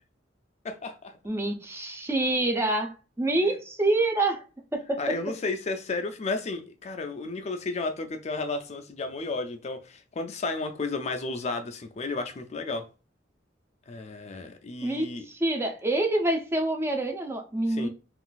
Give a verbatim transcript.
Mentira! Mentira! Aí eu não sei se é sério o filme, mas assim, cara, o Nicolas Cage é um ator que eu tenho uma relação assim, de amor e ódio. Então, quando sai uma coisa mais ousada assim com ele, eu acho muito legal. É, e Mentira! Ele vai ser o Homem-Aranha? No... Men- sim.